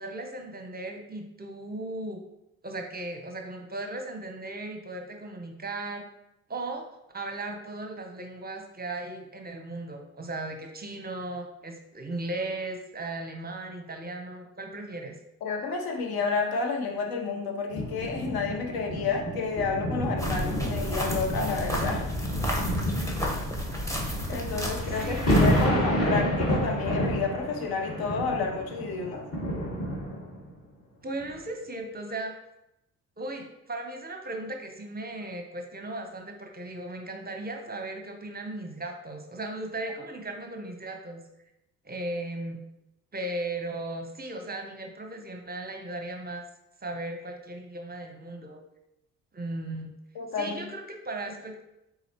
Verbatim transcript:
poderles entender y tú, o sea, que, o sea, como que poderles entender y poderte comunicar o hablar todas las lenguas que hay en el mundo, o sea, de que chino, es, inglés, alemán, italiano, ¿cuál prefieres? Creo que me serviría hablar todas las lenguas del mundo, porque es que nadie me creería que hablo con los animales, me dirían loca, la verdad. Entonces creo que sería como más práctico también en la vida profesional y todo, hablar muchos idiomas. Bueno, sí es cierto, o sea, uy, para mí es una pregunta que sí me cuestiono bastante porque digo, me encantaría saber qué opinan mis gatos, o sea, me gustaría comunicarme con mis gatos. Em, pero sí, o sea, a nivel profesional ayudaría más saber cualquier idioma del mundo. Mm, sí, yo Totalmente. creo que para aspectos